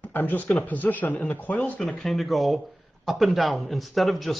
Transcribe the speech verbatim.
I'm just going to position, and the coil is going to kind of go up and down instead of just